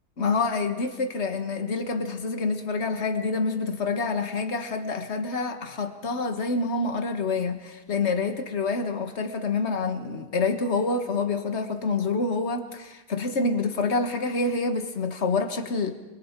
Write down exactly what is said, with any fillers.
ما هو هي دي الفكرة، ان دي اللي كانت بتحسسك ان انت بتتفرجي على حاجة جديدة، مش بتتفرجي على حاجة حد اخدها حطها زي ما هو ما قرا الرواية. لان قرايتك الرواية هتبقى مختلفة تماما عن قرايته هو، فهو بياخدها يحط منظوره هو. فتحسي انك بتتفرجي على حاجة هي هي بس متحورة بشكل